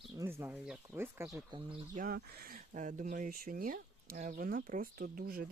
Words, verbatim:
Не знаю, як ви скажете, але я думаю, що ні. Вона просто дуже